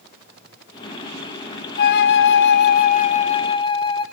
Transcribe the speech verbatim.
(no speech)